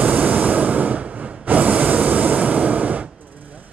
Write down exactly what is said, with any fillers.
(no speech)